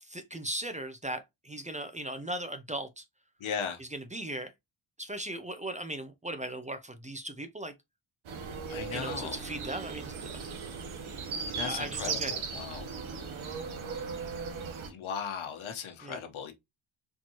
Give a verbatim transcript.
th- considers that he's gonna, you know, another adult Yeah. is gonna be here. Especially what, what I mean, what am I gonna work for these two people? Like, I you know, to, to know. feed them. I mean, That's I, I just don't get it. incredible. Wow. Wow, that's Yeah. incredible.